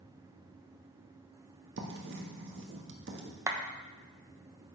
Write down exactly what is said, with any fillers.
(no speech)